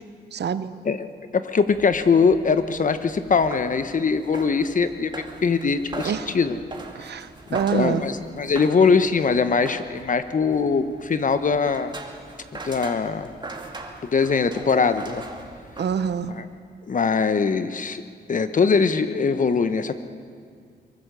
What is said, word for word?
sabe? É, é porque o Pikachu era o personagem principal, né? Aí se ele evoluísse, ia meio que perder, tipo, o sentido. Então, mas, mas ele evoluiu sim, mas é mais, é mais pro final da, da, do desenho, da temporada. Né? Aham. Mas é, todos eles evoluem, né? Essa